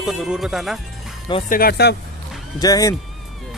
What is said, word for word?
को जरूर बताना। नमस्ते गार्ड साहब, जय हिंद।